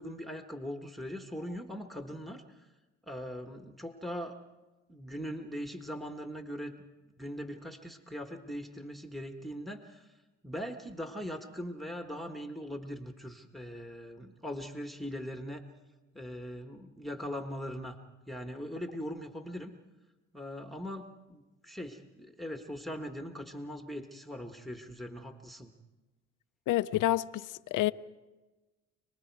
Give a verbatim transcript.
uygun bir ayakkabı olduğu sürece sorun yok ama kadınlar e, çok daha günün değişik zamanlarına göre günde birkaç kez kıyafet değiştirmesi gerektiğinden belki daha yatkın veya daha meyilli olabilir bu tür e, alışveriş hilelerine e, yakalanmalarına. Yani öyle bir yorum yapabilirim. E, ama şey, evet, sosyal medyanın kaçınılmaz bir etkisi var alışveriş üzerine, haklısın. Evet, biraz biz